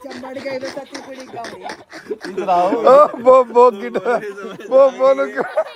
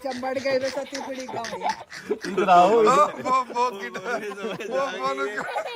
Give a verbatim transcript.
ਚੰਬੜ ਗਏ ਤੇ ਸੱਤੀ ਪੀੜੀ ਕਾ ਹੋਈ ਉਹ ਬੋ ਬੋ ਕਿਦਾ ਬੋ ਬੋ ਨੂੰ